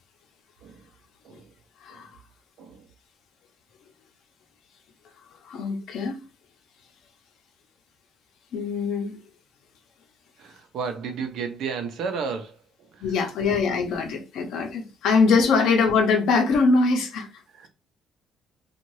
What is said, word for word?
Okay. Mm, What did you get the answer or? yeah, yeah, yeah, I got it. I got it. I'm just worried about that background noise.